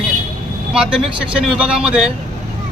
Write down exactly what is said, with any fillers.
माध्यमिक शिक्षण विभागामध्ये